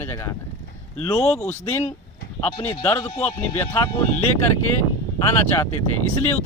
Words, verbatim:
जगा रहा है। लोग उस दिन अपनी दर्द को, अपनी व्यथा को ले करके आना चाहते थे, इसलिए